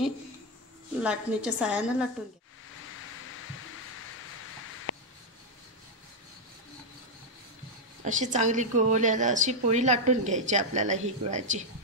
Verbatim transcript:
लाटणीच्या साहाय्याने लाटून घ्या. अशी चांगली गोल अशी पोळी लाटून घ्यायची आपल्याला ही गुळाची.